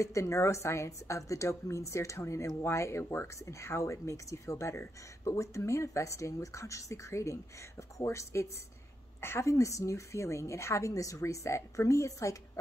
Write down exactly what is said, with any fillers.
the neuroscience of the dopamine, serotonin, and why it works and how it makes you feel better. But with the manifesting, with consciously creating, of course, it's having this new feeling and having this reset. For me, it's like